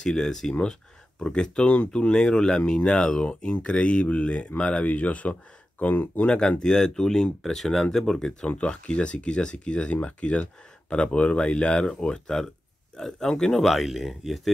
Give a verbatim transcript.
así le decimos, porque es todo un tul negro laminado, increíble, maravilloso, con una cantidad de tul impresionante, porque son todas quillas y quillas y quillas y más quillas para poder bailar o estar, aunque no baile y esté